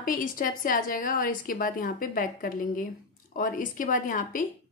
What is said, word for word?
पे इस टाइप से आ जाएगा और इसके बाद यहाँ पे बैक कर लेंगे और इसके बाद यहाँ पे